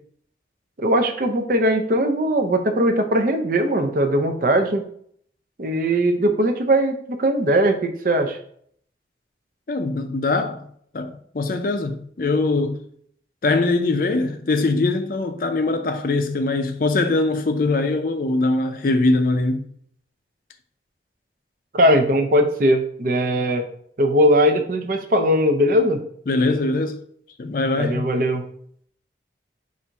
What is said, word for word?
Eu acho que eu vou pegar então e vou, vou até aproveitar para rever, mano, tá? Deu vontade. E depois a gente vai trocando ideia, o que que você acha? É, dá, dá, com certeza. Eu terminei de ver desses dias, então tá, a memória tá fresca, mas com certeza no futuro aí eu vou, vou dar uma revida no anime. Cara, então pode ser. É, eu vou lá e depois a gente vai se falando, beleza? Beleza, beleza? Vai, Valeu, vai. valeu.